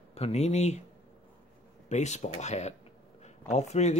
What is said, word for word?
Panini baseball hat. All three of these